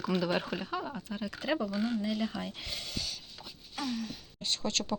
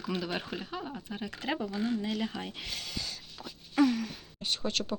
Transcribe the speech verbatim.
Доверху лягала, а зараз як треба, воно не лягає. Хочу